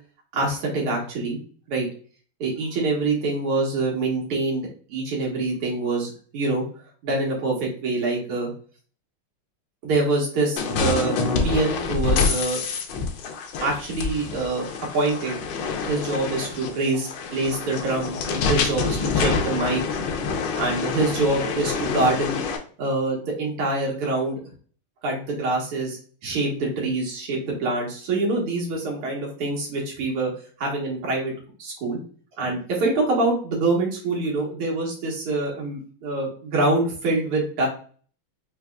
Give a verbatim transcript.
aesthetic actually, right? E- each and everything was uh, maintained, each and everything was, you know, done in a perfect way. Like uh, there was this uh, P M who was uh, actually uh, appointed. His job is to place place the drum. His job is to check the mic, and his job is to garden uh, the entire ground, cut the grasses, shape the trees, shape the plants. So you know, these were some kind of things which we were having in private school. And if I talk about the government school, you know, there was this uh, um, uh, ground filled with